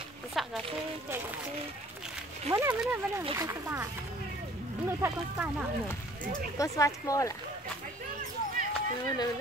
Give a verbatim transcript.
sọ cà phê chạy cà phê mới này mới này mới này mới con spa người thật con spa nào nữa con spa small ạ